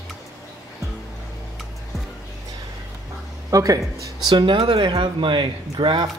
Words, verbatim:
Okay, so now that I have my graph